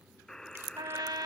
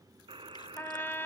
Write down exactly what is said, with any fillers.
(no speech)